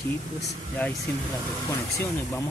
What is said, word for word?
Y pues ya hicimos las dos conexiones. Vamos